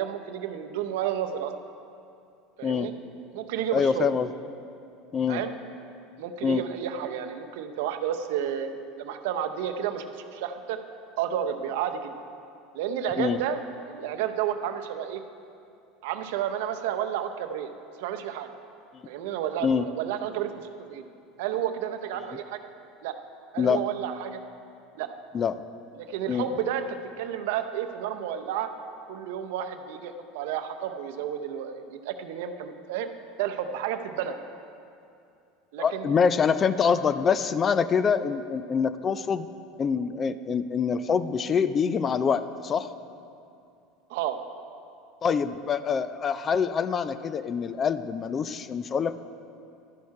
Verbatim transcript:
ممكن يجي من دون ولا نظر اصلا. فاهمني؟ ممكن يجي من ايوه فاهم قصدي. فاهم؟ ممكن يجي من اي حاجه، يعني ممكن انت واحده بس لمحتها معديه كده مش هتشوفش حتى اه تعجب بيها عادي جدا. لان الاعجاب ده الاعجاب دوت عامل شبه ايه؟ عامل شبه ما انا مثلا اولع عود كبريت بس ما بعملش فيه حاجه. فاهمني؟ انا ولعت ولعت عود كبريت في وسط ايه؟ هل هو كده ناتج عنه اي حاجه؟ لا. هل لا. هو ولع حاجه؟ لا. لا. لكن الحب ده انت بتتكلم بقى في ايه؟ في نار مولعه كل يوم واحد بيجي يحط عليها حطب ويزود الو... يتاكد ان هي مكمله. فاهم؟ ده الحب، حاجه بتتبنى. لكن ماشي انا فهمت قصدك، بس معنى كده إن... انك تقصد ان ان ان الحب شيء بيجي مع الوقت، صح؟ اه. طيب هل هل معنى كده ان القلب ملوش، مش هقول لك